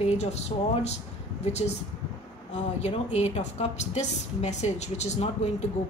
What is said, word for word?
Page of Swords, which is uh, you know, Eight of Cups. This message, which is not going to go